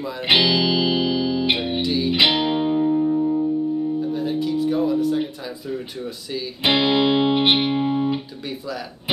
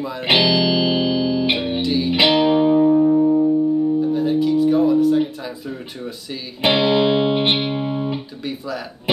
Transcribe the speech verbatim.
minor, D, and then it keeps going the second time through to a C, to B flat.